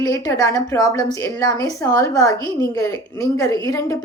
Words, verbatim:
ரிலேட்டடான ப்ராப்ளம்ஸ் எல்லாமே சால்வ் ஆகி நீங்கள் நீங்கள் இரண்டு